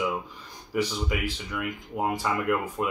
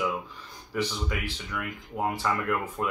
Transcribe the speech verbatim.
So this is what they used to drink a long time ago before they